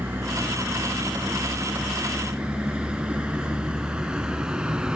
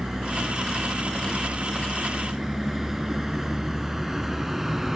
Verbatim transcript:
(no speech)